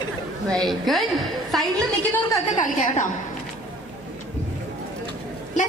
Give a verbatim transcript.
Very good. സൈഡിൽ നിൽക്കുന്നവർക്കൊക്കെ കളിക്കാം കേട്ടോ.